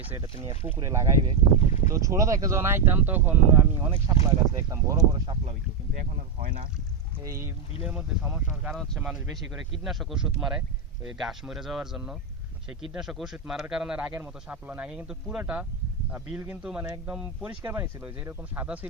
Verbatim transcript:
এটাতে নিয়ে পুকুরে লাগাইবে। তো ছোট থেকে যখন আইতাম তখন আমি অনেক শাপলা গাছ দেখতাম, বড় বড় শাপলা হইতো, কিন্তু এখন আর হয় না। এই বিলের মধ্যে সমস্যার কারণ হচ্ছে মানুষ বেশি করে কীটনাশক ওষুধ মারে ওই ঘাস মরে যাওয়ার জন্য। সেই কীটনাশক ওষুধ মারার কারণে আগের মতো শাপলা না। আগে কিন্তু পুরোটা বিল কিন্তু মানে একদম পরিষ্কার পানি ছিল, যেরকম সাদা ছিল